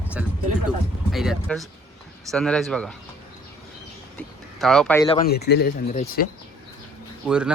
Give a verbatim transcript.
चल तर सनराईज बघा तळाव पाईला पण घेतलेले आहे सनराईजचे पूर्ण